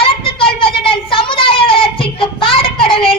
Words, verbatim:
வளர்த்துக் கொள்வதுடன் சமுதாய வளர்ச்சிக்கு பாடுபட வேண்டும்.